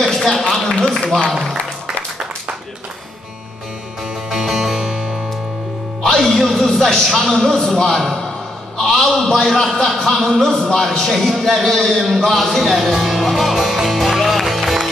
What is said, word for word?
İşte anımız var. Ay yıldızda şanınız var. Al bayrakta kanınız var. Şehitlerim, gazilerim.